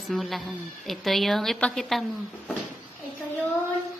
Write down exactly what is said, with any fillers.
Mo lahat. Ito yung ipakita mo. Ito yun.